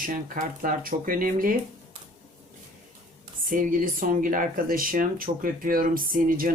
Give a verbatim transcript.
Düşen kartlar çok önemli. Sevgili Songül arkadaşım, çok öpüyorum seni canım.